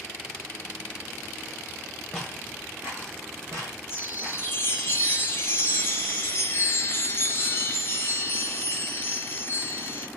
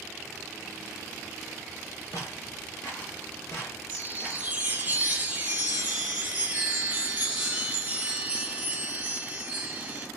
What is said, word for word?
(no speech)